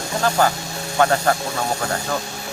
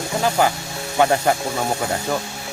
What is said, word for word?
Kenapa pada saat purnama ke daso